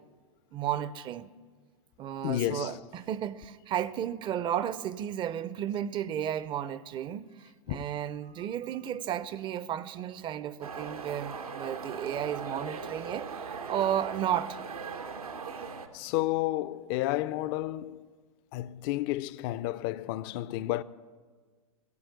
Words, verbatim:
monitoring. Uh, so Yes. I think a lot of cities have implemented A I monitoring. And do you think it's actually a functional kind of a thing where, where the A I is monitoring it or not? So A I model, I think it's kind of like functional thing, but